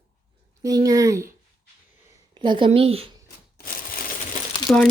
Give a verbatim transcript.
ง่ายๆแล้วก็มีบอล